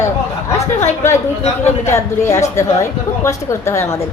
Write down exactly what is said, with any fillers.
আসতে হয় প্রায় দুই কিলোমিটার দূরে আসতে হয়, খুব কষ্ট করতে হয় আমাদের।